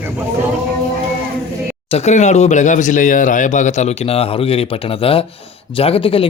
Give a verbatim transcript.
ಸಕ್ಕರೆ ನಾಡು ಬೆಳಗಾವಿ ಜಿಲ್ಲೆಯ ರಾಯಬಾಗ ತಾಲೂಕಿನ ಹಾರುಗೇರಿ ಪಟ್ಟಣದ ಜಾಗತಿಕ